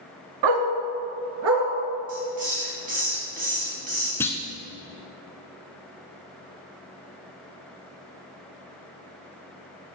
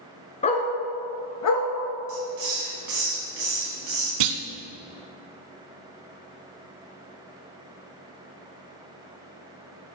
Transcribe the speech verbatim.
(no speech)